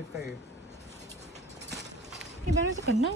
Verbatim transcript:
Kayak gimana sih kena?